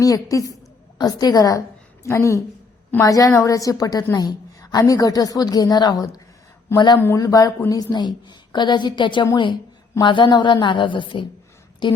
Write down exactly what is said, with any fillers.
मी एकटीच असते घरात आणि माझ्या नवऱ्याचे पटत नाही. आम्ही घटस्फोट घेणार आहोत. मला मूल बाळ कुणीच नाही. कदाचित त्याच्यामुळे माझा नवरा नाराज असेल.